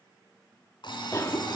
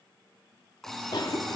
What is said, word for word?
(no speech)